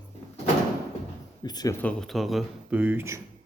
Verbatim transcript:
üç yataq otağı, böyük.